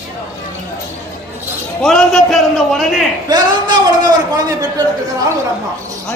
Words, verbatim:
குழந்தை பிறந்த உடனே பிறந்த உடனே ஒரு குழந்தையை பெற்றெடுக்கிறாள் ஒரு அம்மா.